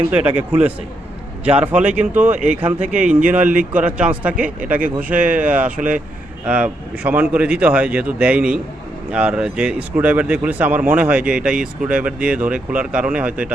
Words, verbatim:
কিন্তু এটাকে খুলেছে, যার ফলে কিন্তু এইখান থেকে ইঞ্জিন অয়েল লিক করার চান্স থাকে। এটাকে ঘষে আসলে সমান করে দিতে হয়, যেহেতু দেয়নি। আর যে স্ক্রুড্রাইভার দিয়ে খুলেছে, আমার মনে হয় যে এটাই স্ক্রুড্রাইভার দিয়ে ধরে খোলার কারণে হয়তো এটা